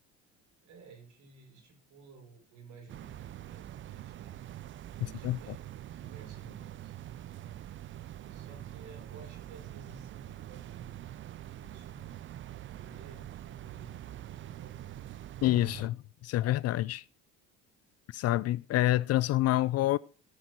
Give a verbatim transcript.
É, a gente estipula o, o imaginário, né? A gente, a Você já gente tá. tem diversos momentos. Só que eu acho que às vezes assim fica muito difícil ler e não Isso, isso é verdade. Sabe? É transformar um hobby.